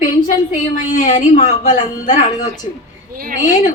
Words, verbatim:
Pensions ఏమయ్యాయని మా అవ్వాలందరూ అడగవచ్చు. నేను